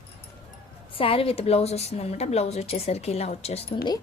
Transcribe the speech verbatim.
Sari with blouse వస్తుంది అనమాట. Blouse వచ్చేసరికి ఇలా వచ్చేస్తుంది.